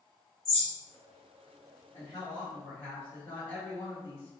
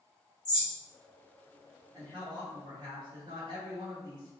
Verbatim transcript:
And how often, perhaps, does not every one of these